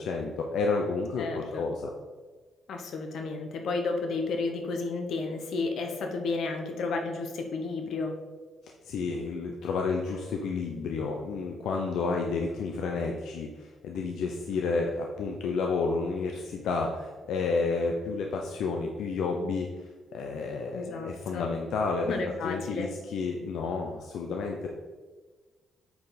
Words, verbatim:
cento erano comunque Certo. qualcosa. Assolutamente. Poi dopo dei periodi così intensi è stato bene anche trovare il giusto equilibrio. Sì, il trovare il giusto equilibrio, mhmm, quando hai dei ritmi frenetici e devi gestire appunto il lavoro, l'università, ehm, più le passioni, più gli hobby, ehm, è Esatto. fondamentale Non perché è altrimenti facile. rischi no, assolutamente.